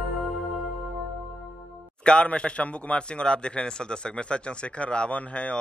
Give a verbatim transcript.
Car में शंभू कुमार सिंह और आप देख रहे हैं नेशनल दस्तक। मेरे साथ चंद्रशेखर रावण है